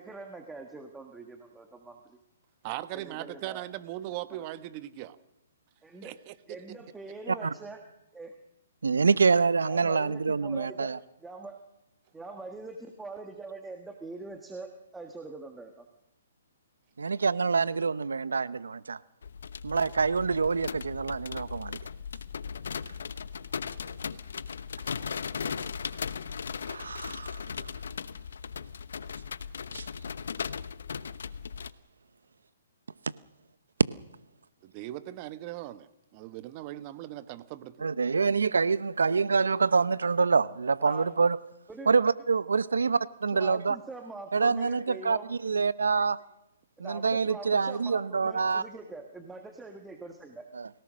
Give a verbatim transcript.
ഒക്കെ അയച്ചെടുത്തോണ്ടിരിക്കുന്നുണ്ട് കേട്ടോ മന്ത്രി. ആർക്കറിയാം, മാറ്റച്ചാൻ അതിന്റെ മൂന്ന് കോപ്പി വാങ്ങിച്ചിട്ടിരിക്കുക. എന്റെ പേര് വെച്ച് എനിക്ക് ഏതായാലും അങ്ങനെയുള്ള അനുഗ്രഹമൊന്നും വേണ്ട. ഞാൻ വഴി തെറ്റി പോകാതിരിക്കാൻ വേണ്ടി എന്റെ പേര് വെച്ച് അയച്ചു കൊടുക്കുന്നുണ്ട് കേട്ടോ. എനിക്ക് അങ്ങനെയുള്ള അനുഗ്രഹം ഒന്നും വേണ്ട. എന്റെ നോച്ചാ നമ്മളെ കൈകൊണ്ട് ജോലിയൊക്കെ ചെയ്തുള്ള അനുഗ്രഹമൊക്കെ മതി. ദൈവത്തിന്റെ അനുഗ്രഹമാണ്, അത് വരുന്ന വഴി നമ്മൾ ഇതിനെ തടസ്സപ്പെടുത്തുന്നത്. ദൈവം എനിക്ക് കൈ കൈയും കാലും ഒക്കെ തന്നിട്ടുണ്ടല്ലോ. അല്ല ഒരു ഒരു സ്ത്രീ പറഞ്ഞിട്ടുണ്ടല്ലോ, എടാ നിനക്ക് കഴിയില്ലേടാ, എന്തെങ്കിലും ഇച്ചിരി അരി ഉണ്ടോടാ.